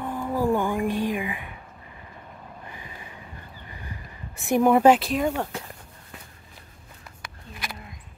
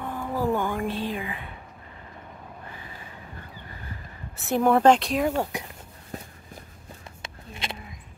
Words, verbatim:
all along here. See more back here? Look. Here.